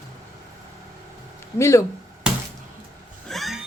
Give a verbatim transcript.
Milo.